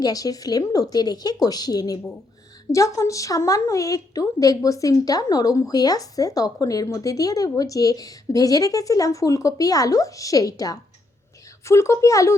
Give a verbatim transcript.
গ্যাসের ফ্লেম লোতে রেখে কষিয়ে নেব। যখন সামান্য একটু দেখব সিমটা নরম হয়ে আসছে, তখন এর মধ্যে দিয়ে দেব যে ভেজে রেখেছিলাম ফুলকপি আলু সেইটা। ফুলকপি আলু